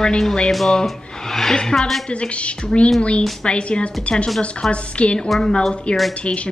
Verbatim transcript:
warning label. This product is extremely spicy and has potential to cause skin or mouth irritation.